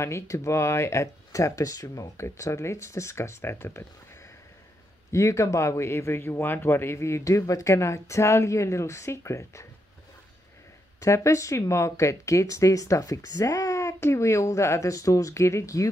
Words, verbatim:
I need to buy a tapestry market. So let's discuss that a bit. You can buy wherever you want, whatever you do, but can I tell you a little secret? Tapestry Market gets their stuff exactly where all the other stores get it. You